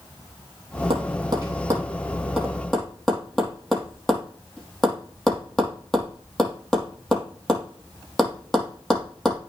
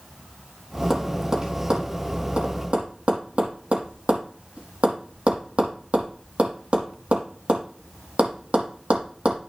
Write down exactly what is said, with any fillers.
(no speech)